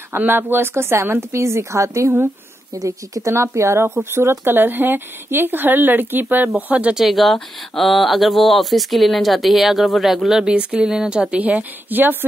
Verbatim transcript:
अब मैं आपको इसका सेवंथ पीस दिखाती हूँ। ये देखिए कितना प्यारा खूबसूरत कलर है। ये हर लड़की पर बहुत जचेगा, अगर वो ऑफिस के लिए लेना चाहती है, अगर वो रेगुलर बेस के लिए लेना चाहती है, या फिर